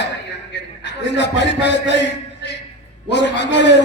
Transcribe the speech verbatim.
இந்த படிப்பகத்தை ஒரு மங்களூர்